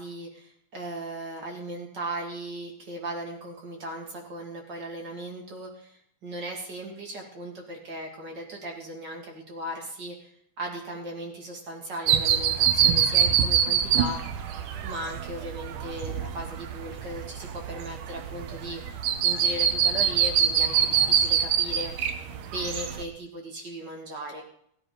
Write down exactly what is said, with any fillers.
ehm, alimentari che vadano in concomitanza con poi l'allenamento non è semplice, appunto perché, come hai detto te, bisogna anche abituarsi a dei cambiamenti sostanziali nell'alimentazione, sia in come quantità, ma anche ovviamente nella fase di bulk ci si può permettere appunto di ingerire più calorie, quindi è anche difficile capire bene che tipo di cibi mangiare.